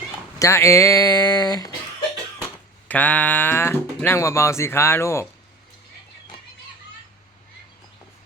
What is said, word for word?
จ้าเอขานั่งเบาๆสิขาลูก